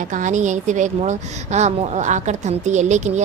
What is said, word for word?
कहानी यहीं से एक मोड़ आकर थमती है, लेकिन